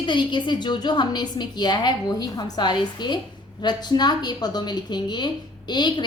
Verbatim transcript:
इसी तरीके से जो जो हमने इसमें किया है वही हम सारे इसके रचना के पदों में लिखेंगे। एक